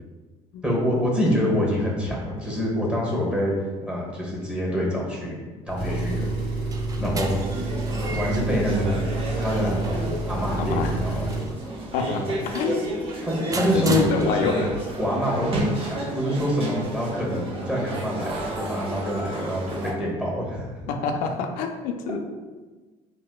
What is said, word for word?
的我我自己觉得我已经很强了，就是我当初有被呃就是职业队找去当培训的，然后我还是被那个他的阿嬷练，然后他他就说我有我阿嬷都很强，不是说什么然后可能在卡曼来，然后就来了，然后就被电爆了。